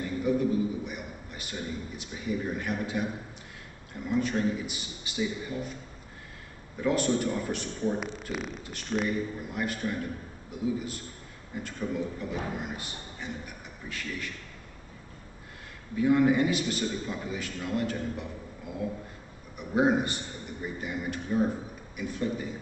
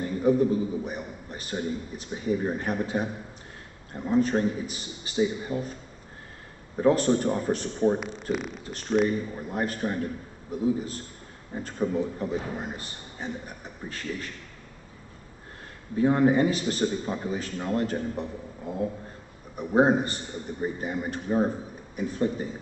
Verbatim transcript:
of the beluga whale by studying its behavior and habitat and monitoring its state of health, but also to offer support to the stray or live-stranded belugas and to promote public awareness and appreciation. Beyond any specific population knowledge and above all awareness of the great damage we are inflicting